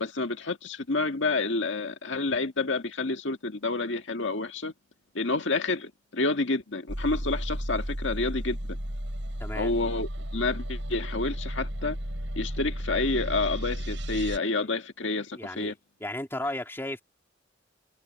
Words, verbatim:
بس ما بتحطش في دماغك بقى ال- هل اللعيب ده بقى بيخلي صورة الدولة دي حلوة أو وحشة، لأن هو في الآخر رياضي جدا. ومحمد صلاح شخص على فكرة رياضي جدا، تمام. هو ما بيحاولش حتى يشترك في أي آه، قضايا سياسية، أي قضايا فكرية ثقافية. يعني يعني انت رايك شايف